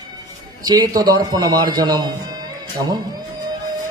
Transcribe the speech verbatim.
চেত দর্পণ মার্জনম কেমন